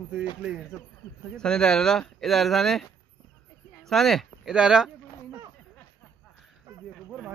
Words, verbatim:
साने इതാരാ ഇതാരാ Sane Sane ഇതാരാ